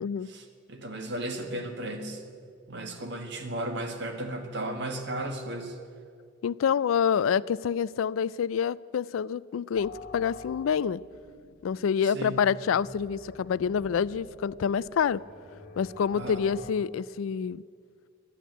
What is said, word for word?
Uhum. E talvez valesse a pena para eles. Mas como a gente mora mais perto da capital, é mais caro as coisas. Então, ah, é que essa questão daí seria pensando em clientes que pagassem bem, né? Não seria para Sim. baratear o serviço, acabaria, na verdade, ficando até mais caro. Mas como teria Ah, esse, esse